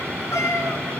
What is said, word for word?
(no speech)